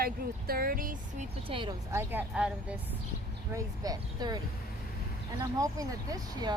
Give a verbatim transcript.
I grew thirty sweet potatoes I got out of this raised bed, thirty. And I'm hoping that this year